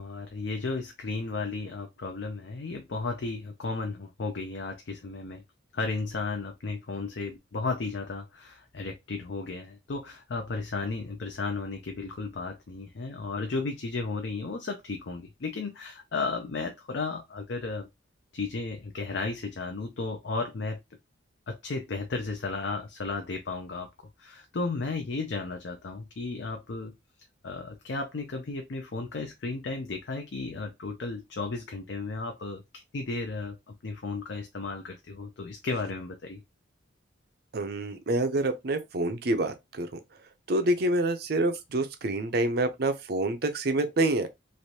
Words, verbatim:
और ये जो स्क्रीन वाली अ, प्रॉब्लम है ये बहुत ही कॉमन हो हो गई है आज के समय में। हर इंसान अपने फ़ोन से बहुत ही ज़्यादा एडिक्टेड हो गया है। तो अ, परेशानी परेशान होने की बिल्कुल बात नहीं है और जो भी चीज़ें हो रही हैं वो सब ठीक होंगी। लेकिन अ, मैं थोड़ा अगर चीज़ें गहराई से जानूँ तो और मैं प अच्छे बेहतर से सलाह सलाह दे पाऊँगा आपको। तो मैं ये जानना चाहता हूँ कि आप अ, क्या आपने कभी अपने फ़ोन का स्क्रीन टाइम देखा है कि अ, टोटल चौबीस घंटे में आप कितनी देर अ, अपने फ़ोन का इस्तेमाल करते हो? तो इसके बारे में बताइए। अम, मैं अगर अपने फ़ोन की बात करूँ, तो देखिए मेरा सिर्फ़ जो स्क्रीन टाइम है अपना फ़ोन तक सीमित नहीं है।